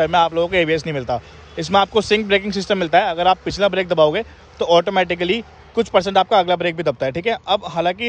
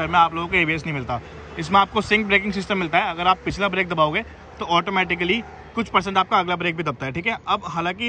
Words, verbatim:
में आप लोगों को एबीएस नहीं मिलता। इसमें आपको सिंक ब्रेकिंग सिस्टम मिलता है। अगर आप पिछला ब्रेक दबाओगे तो ऑटोमेटिकली कुछ परसेंट आपका अगला ब्रेक भी दबता है, ठीक है। अब हालांकि